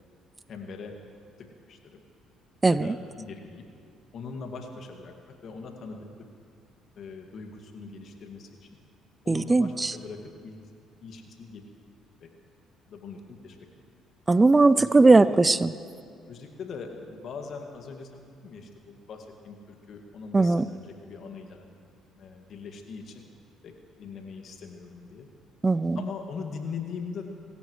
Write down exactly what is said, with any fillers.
Çembere tıkmıştırım ya da Evet. geri gelip onunla baş başa bırakmak ve ona tanıdıklık, eee, duygusunu geliştirmesi için onunla baş başa İlginç. bırakıp ilis ilişkisini geliştirmek da bunun için teşvik etmek. Ama mantıklı bir yaklaşım. Müzikte de bazen az önce sana dedim ya, işte, bu bahsettiğim türkü on on Hı beş sene hı. önceki bir anıyla, eee, birleştiği için pek dinlemeyi istemiyorum diye. Hı hı. Ama onu dinlediğimde